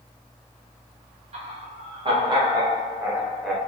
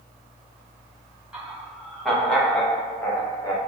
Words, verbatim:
(no speech)